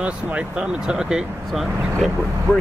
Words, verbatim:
Nice white thumb and say, okay, so okay, we're, we're